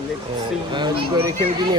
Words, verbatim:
Let's see. Uh, let's go to Kennedy.